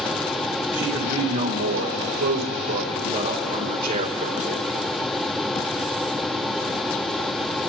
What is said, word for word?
G F G no more. Close the book. Let us come to charity.